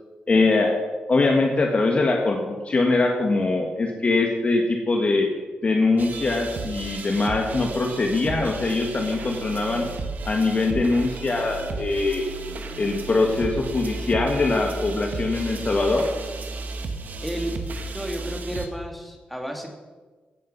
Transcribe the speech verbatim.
eh, obviamente a través de la corrupción era como, es que este tipo de denuncias y demás no procedía, o sea, ellos también controlaban a nivel denuncia eh, el proceso judicial de la población en El Salvador. El, no, yo creo que era más a base